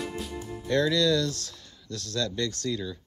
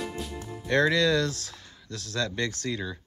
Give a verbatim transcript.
There it is. This is that big cedar.